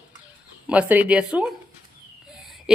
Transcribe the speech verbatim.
મસળી દેશું।